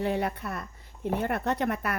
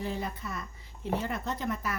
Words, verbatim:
เลยล่ะค่ะทีนี้เราก็จะมาต